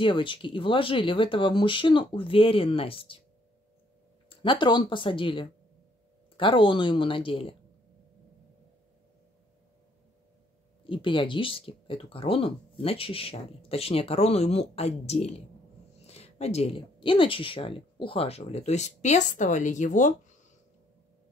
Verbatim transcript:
девочки, и вложили в этого мужчину уверенность. На трон посадили, корону ему надели. И периодически эту корону начищали. Точнее, корону ему одели. Одели. И начищали, ухаживали. То есть пестовали его